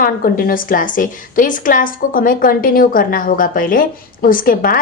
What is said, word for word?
non continuous class है, तो इस क्लास को हमें कंटिन्यू करना होगा पहले, उसके बाद